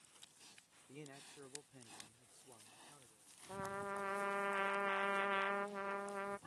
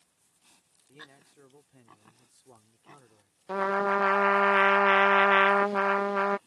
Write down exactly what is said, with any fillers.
The inexorable pendulum had swung the counter direction.